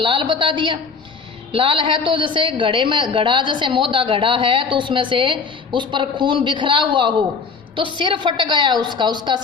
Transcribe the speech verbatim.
लाल बता दिया। लाल है तो जैसे घड़े में घड़ा, जैसे मोदा घड़ा है तो उसमें से उस पर खून बिखरा हुआ हो तो सिर फट गया उसका उसका